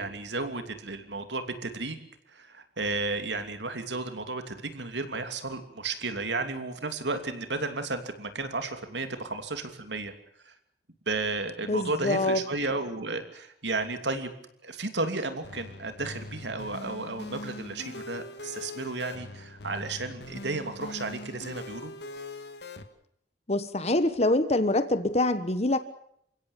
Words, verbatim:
يعني يزوّد ال الموضوع بالتدريج، آآ يعني الواحد يزوّد الموضوع بالتدريج من غير ما يحصل مشكلة يعني، وفي نفس الوقت إن بدل مثلًا تبقى ما كانت عشرة في المِيّة تبقى خمستاشر في المِيّة ب الموضوع ده هيفرق بالضبط. شوية ويعني طيب في طريقة ممكن أدّخر بيها أو أو أو المبلغ اللي أشيله ده أستثمره يعني علشان إيديّا ما تروحش عليه كده زي ما بيقولوا؟ بُص، عارف لو أنت المرتب بتاعك بييجي لك